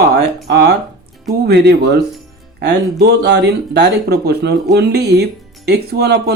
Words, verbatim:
y are two variables and those are in direct proportional only if x one upon